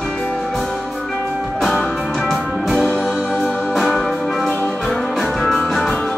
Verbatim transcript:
(no speech)